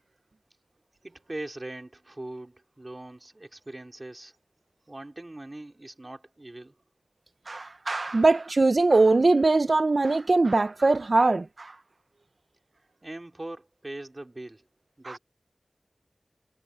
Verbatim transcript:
It pays rent, food, loans, experiences. Wanting money is not evil. But choosing only based on money can backfire hard. Aim for pays the bill. Does